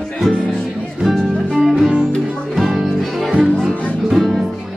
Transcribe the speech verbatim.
(no speech)